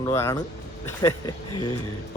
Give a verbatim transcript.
ആണ്.